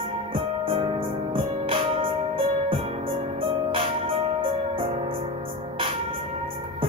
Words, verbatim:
(no speech)